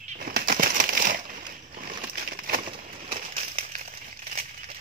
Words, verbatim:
(no speech)